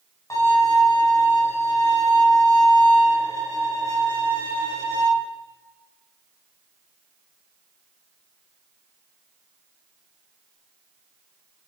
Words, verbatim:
(no speech)